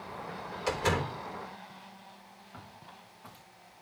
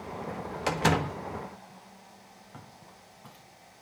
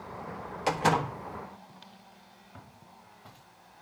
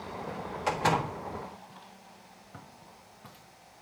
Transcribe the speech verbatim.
(no speech)